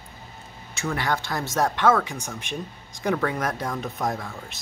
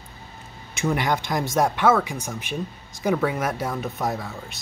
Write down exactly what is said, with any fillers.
Two and a half times that power consumption is going to bring that down to five hours.